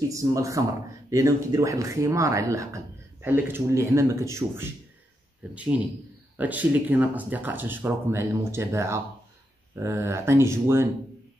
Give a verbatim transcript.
كيتسمى الخمر، لانه كيدير واحد الخمار على العقل، بحال كتولي عمى ما كتشوفش. فهمتيني؟ هادشي اللي كاين الاصدقاء. تنشكركم على المتابعه. عطيني جوان